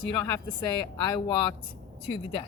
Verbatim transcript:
So you don't have to say, I walked to the desk.